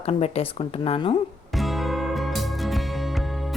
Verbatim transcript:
పక్కన పెట్టేసుకుంటున్నాను.